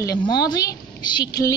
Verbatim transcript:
الماضي شكلي